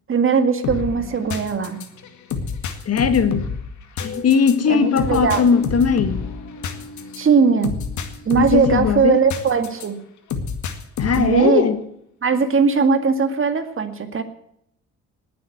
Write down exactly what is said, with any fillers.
Primeira vez que eu vi uma cegonha lá. Sério? E tinha É muito legal. hipopótamo também? Tinha. O mais Você legal chegou a foi o ver? elefante. Ah, é? Vi, mas o que me chamou a atenção foi o elefante. Até